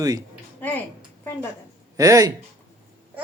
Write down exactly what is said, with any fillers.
তুই এই ফ্যানটা দে এই